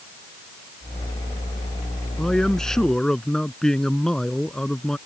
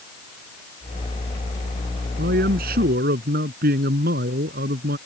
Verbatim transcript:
I am sure of not being a mile out of my